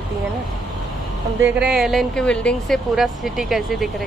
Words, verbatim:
है ना। हम देख रहे हैं एल एन की बिल्डिंग से पूरा सिटी कैसे दिख रही है।